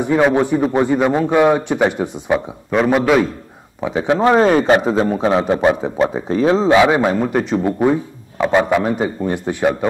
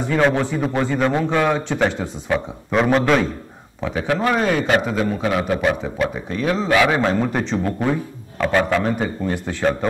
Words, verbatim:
vine obosit după o zi de muncă, ce te aștept să-ți facă? Pe urmă, doi. Poate că nu are carte de muncă în altă parte. Poate că el are mai multe ciubucuri, apartamente, cum este și al tău,